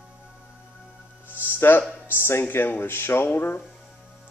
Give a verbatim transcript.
Step, sink in with shoulder.